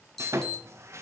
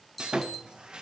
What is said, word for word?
(no speech)